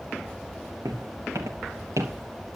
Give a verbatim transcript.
(no speech)